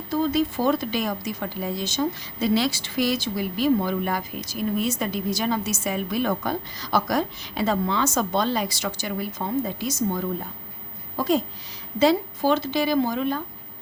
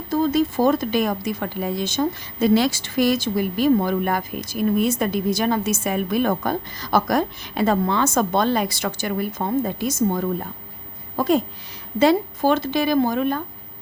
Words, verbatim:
to the fourth day of the fertilization, the next phase will be morula phase, in which the division of the cell will occur, occur and the mass of ball-like structure will form, that is morula. Okay. Then fourth day re morula,